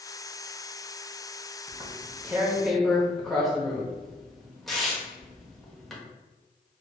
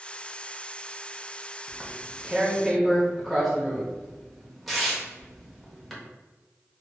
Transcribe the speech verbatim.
Tearing paper across the room.